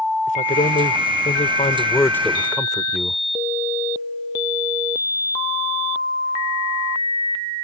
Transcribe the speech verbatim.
If I could only, only find the words that would comfort you.